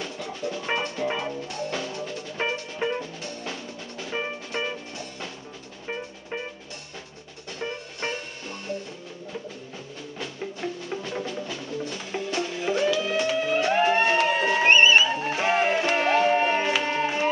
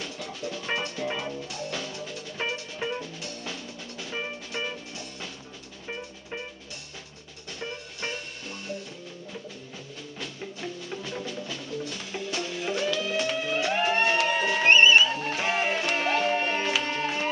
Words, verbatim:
(no speech)